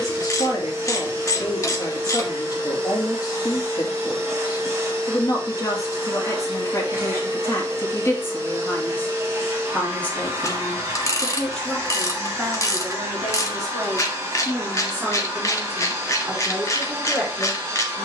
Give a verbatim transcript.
Despite their fight, they decided suddenly to go almost too thick for us. It would not be just to your excellent reputation for tact if you did so, Your Highness. Finally spoke the man. The pitch rattled and bounded along the dangerous road, hewn in the side of the mountain. I don't know if you can directly.